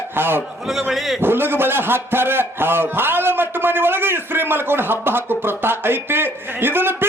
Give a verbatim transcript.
ಹುಲಗ ಬಳೆ ಹಾಕ್ತಾರ. ಬಾಳ ಮಟ್ಟ ಮನೆ ಒಳಗೆ ಇಸ್ತ್ರಿ ಮಲ್ಕೊಂಡು ಹಬ್ಬ ಹಾಕೋ ಪ್ರತಾ ಐತಿ. ಇದನ್ನ